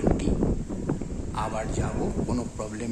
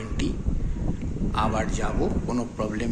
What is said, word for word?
আবার যাব, কোনো প্রবলেম